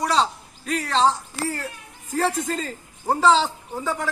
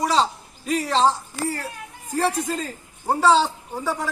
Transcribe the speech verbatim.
కూడా ఈ ఈ సిహెచ్సిని వంద వంద